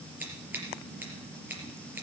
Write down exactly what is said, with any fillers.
(no speech)